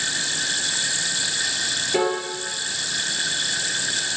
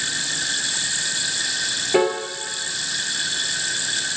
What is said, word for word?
(no speech)